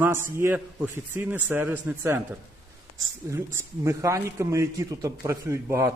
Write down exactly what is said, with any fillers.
У нас є офіційний сервісний центр з механіками, які тут працюють багато.